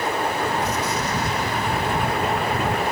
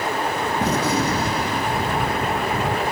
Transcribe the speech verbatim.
(no speech)